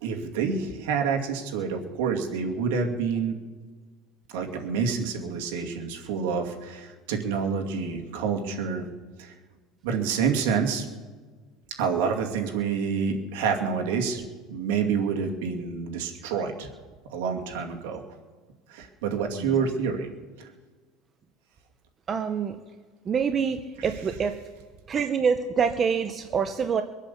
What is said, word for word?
If they had access to it, of course, they would have been like amazing civilizations full of technology, culture. But in the same sense, a lot of the things we have nowadays maybe would have been destroyed a long time ago. But what's your theory? Um, Maybe if if previous decades or civil